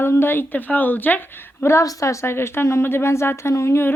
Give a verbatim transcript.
Kanalımda ilk defa olacak. Brawl Stars arkadaşlar. Normalde ben zaten oynuyorum.